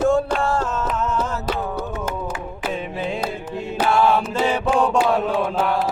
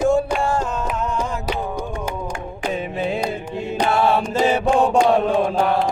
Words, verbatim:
না গো প্রেমের কি নাম দেব বলো না।